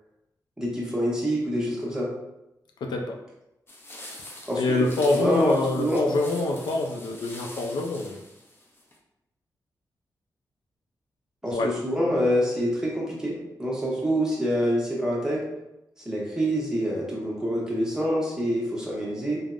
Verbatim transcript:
d'équipes forensiques ou des choses comme ça? Peut-être pas. Ensuite, et forgeron, euh, forgeron, forge devient forgeron. Parce que souvent, euh, c'est très compliqué, dans le sens où s'il y a une cyberattaque, c'est la crise et euh, tout le monde court dans tous les sens et il faut s'organiser.